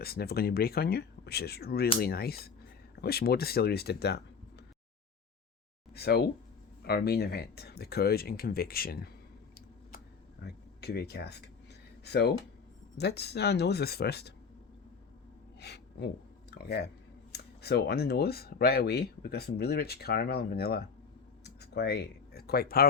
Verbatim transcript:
it's never going to break on you, which is really nice. I wish more distilleries did that. So, our main event, the Courage and Conviction uh, Cuvée cask. So, let's uh, nose this first. Oh, okay. So on the nose, right away, we've got some really rich caramel and vanilla. It's quite, quite powerful.